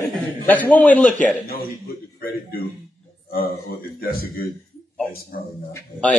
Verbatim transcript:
That's one way to look at it. No, he put the credit due. Uh, if that's a good, it's probably not. I